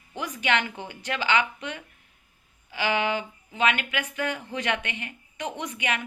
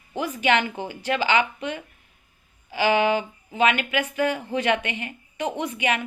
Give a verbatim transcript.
उस ज्ञान को जब आप वानप्रस्थ हो जाते हैं तो उस ज्ञान